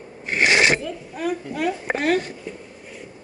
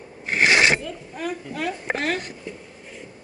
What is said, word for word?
Hein, hein, hein.